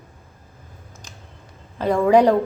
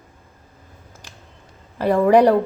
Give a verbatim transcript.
एवढ्या लवकर